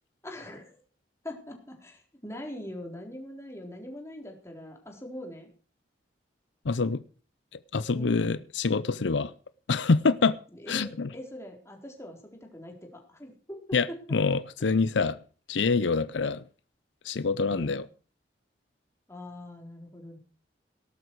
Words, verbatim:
ないよ、何もないよ。何もないんだったら遊ぼうね。遊ぶ、え遊うん。ぶ仕事するわ。え、え、それ、私とは遊びたくないってば。いや、もう普通にさ、自営業だから仕事なんだよ。ああ、なるほど。